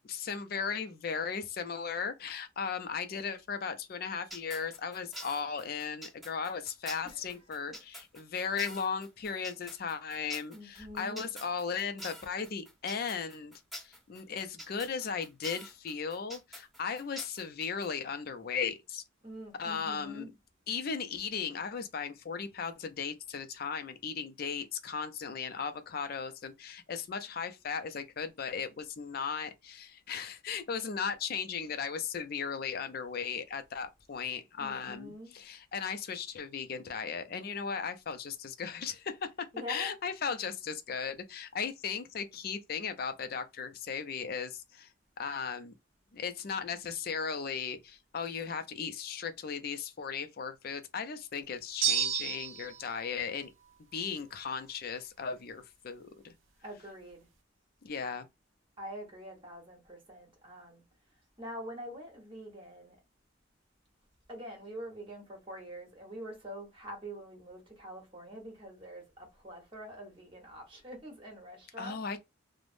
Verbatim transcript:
Some very, very similar. Um, I did it for about two and a half years. I was all in. Girl, I was fasting for very long periods of time. Mm-hmm. I was all in, but by the end, as good as I did feel, I was severely underweight. Mm-hmm. Um, even eating, I was buying forty pounds of dates at a time and eating dates constantly and avocados and as much high fat as I could, but it was not, it was not changing that I was severely underweight at that point. Mm-hmm. Um, and I switched to a vegan diet, and you know what? I felt just as good. Yeah. I felt just as good. I think the key thing about the Doctor Sebi is, um, it's not necessarily, oh, you have to eat strictly these forty-four foods. I just think it's changing your diet and being conscious of your food. Agreed. Yeah. I agree a thousand percent. Um, now, when I went vegan, again, we were vegan for four years, and we were so happy when we moved to California because there's a plethora of vegan options and restaurants. Oh, I